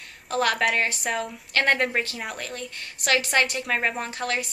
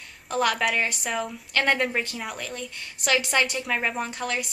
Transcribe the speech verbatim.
a lot better. So, and I've been breaking out lately, so I decided to take my Revlon colors